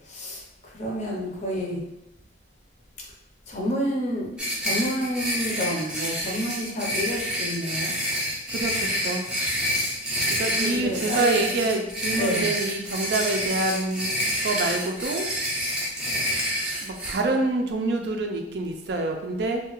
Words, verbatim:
그러면 거의 전문, 전문점, 뭐 전문샵 이럴 수 있네요. 그렇겠죠. 그러니까 이 제가 얘기한 질문된 이 정답에 대한 거 말고도 막 다른 종류들은 있긴 있어요. 근데